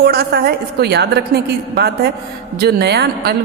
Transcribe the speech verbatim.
थोड़ा सा है, इसको याद रखने की बात है। जो नया